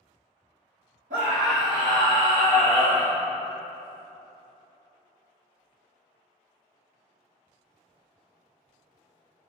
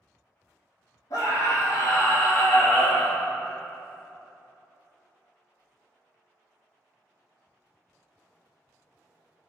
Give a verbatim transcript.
(no speech)